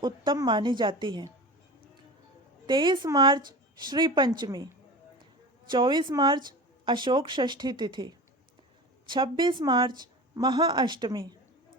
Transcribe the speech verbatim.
उत्तम मानी जाती है। तेईस मार्च श्री पंचमी, चौबीस मार्च अशोक षष्ठी तिथि, छब्बीस मार्च महाअष्टमी,